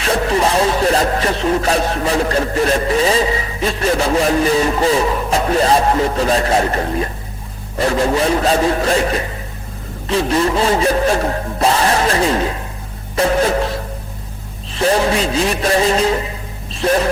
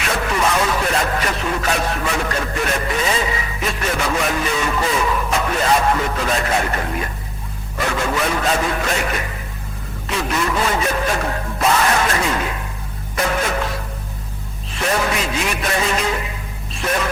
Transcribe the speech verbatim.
शत्रुराव से राक्षस उनका स्मरण करते रहते हैं, इसलिए भगवान ने उनको अपने आप में तदाकार कर लिया। और भगवान का अभिप्राय क्या कि दुर्गुण जब तक बाहर रहेंगे तब तक स्वयं भी जीवित रहेंगे, स्वयं